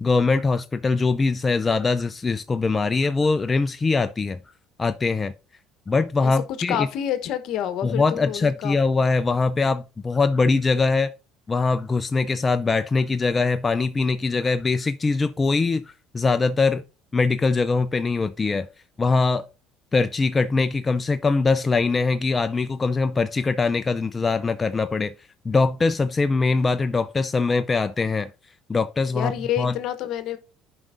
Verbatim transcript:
Government hospital जो भी से ज्यादा जिस जिसको बीमारी है वो रिम्स ही आती है, आते हैं। बट वहाँ ऐसा कुछ के काफी अच्छा किया होगा फिर बहुत तो अच्छा उन्होंने किया काम। हुआ है वहां पे। आप बहुत बड़ी जगह है, वहां घुसने के साथ बैठने की जगह है, पानी पीने की जगह है, बेसिक चीज जो कोई ज्यादातर मेडिकल जगहों पे नहीं होती है। वहां पर्ची कटने की कम से कम दस लाइनें हैं कि आदमी को कम से कम पर्ची कटाने का इंतजार ना करना पड़े। डॉक्टर, सबसे मेन बात है, डॉक्टर समय पे आते हैं। डॉक्टर्स वहां यार पे ये बहुत। इतना तो मैंने